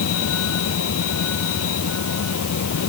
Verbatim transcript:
(no speech)